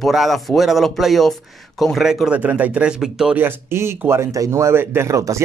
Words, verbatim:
temporada fuera de los playoffs con récord de treinta y tres victorias y cuarenta y nueve derrotas.